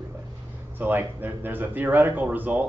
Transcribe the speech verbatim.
So like there, there's a theoretical result